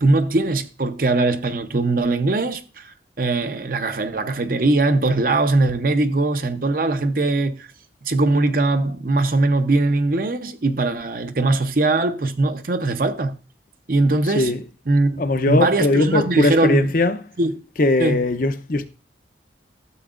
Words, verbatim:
tú no tienes por qué hablar español, todo el mundo habla inglés, eh, en la cafe- en la cafetería, en todos lados, en el médico, o sea, en todos lados la gente se comunica más o menos bien en inglés y para el tema social, pues no, es que no te hace falta. Y entonces, Sí, mm, vamos, yo te varias lo digo personas por me pura dijeron, experiencia, sí, sí, que yo, yo